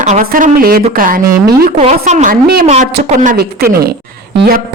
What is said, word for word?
అవసరం లేదు, కానీ మీకోసం అన్నీ మార్చుకున్న వ్యక్తిని